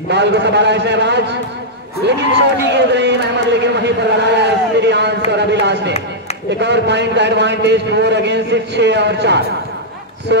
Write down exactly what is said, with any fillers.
Ball को संभाला है शहबाज, लेकिन छोटी गेंद रही अहमद, लेकिन वहीं पर लगाया है सिरियांश और अभिलाष ने। एक और पॉइंट का एडवांटेज फोर अगेंस्ट सिक्स, छह और चार।